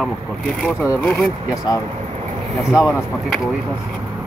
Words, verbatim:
Cualquier cosa de Rubén, ya saben. Las sábanas, para qué cobijas.